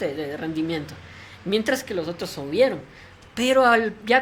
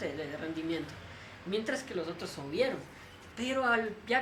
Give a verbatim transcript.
de rendimiento, mientras que los otros subieron. Pero al, ya